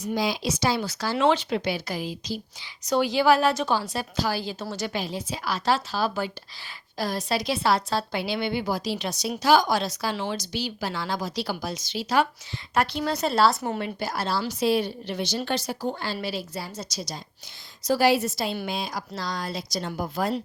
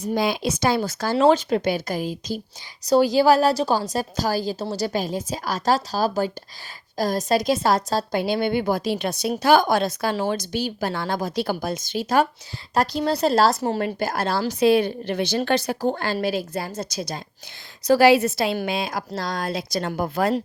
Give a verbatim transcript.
मैं इस टाइम उसका नोट्स प्रिपेयर कर रही थी। सो ये वाला जो कॉन्सेप्ट था ये तो मुझे पहले से आता था, बट अ, सर के साथ-साथ पढ़ने में भी बहुत ही इंटरेस्टिंग था और उसका नोट्स भी बनाना बहुत ही कंपल्सरी था, ताकि मैं उसे लास्ट मोमेंट पे आराम से रिविज़न कर सकूँ एंड मेरे एग्ज़ाम्स अच्छे जाएँ। सो गाइज़, इस टाइम मैं अपना लेक्चर नंबर वन